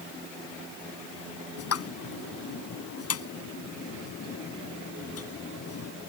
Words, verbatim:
(no speech)